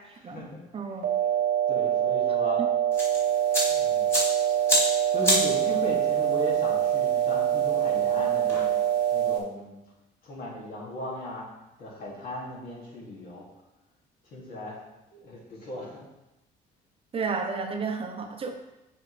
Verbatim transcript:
嗯，对，所以说，所以说有机会，其实我也想去像地中海沿岸那边那种充满着阳光呀的海滩那边去旅游，听起来呃不错。对呀，对呀，那边很好。就